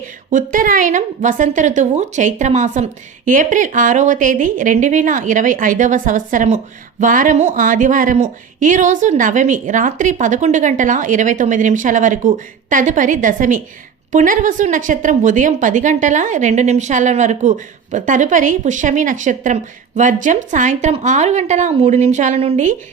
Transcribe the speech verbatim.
ఉత్తరాయణం వసంత ఋతువు చైత్రమాసం ఏప్రిల్ ఆరవ తేదీ రెండు వేల ఇరవై ఐదవ సంవత్సరము వారము ఆదివారము. ఈరోజు నవమి రాత్రి పదకొండు గంటల ఇరవై తొమ్మిది నిమిషాల వరకు, తదుపరి దశమి. పునర్వసు నక్షత్రం ఉదయం పది గంటల రెండు నిమిషాల వరకు, తదుపరి పుష్యమి నక్షత్రం. వర్జం సాయంత్రం ఆరు గంటల మూడు నిమిషాల నుండి